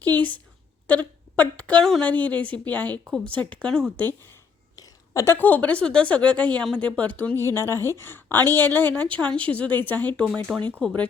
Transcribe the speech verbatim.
कीस. तर पटकन होणारी ही रेसिपी आहे, खूप झटकन होते. आता खोबरंसुद्धा सगळं काही यामध्ये परतून घेणार आहे आणि याला हे ना छान शिजू द्यायचं आहे. टोमॅटो आणि खोबरं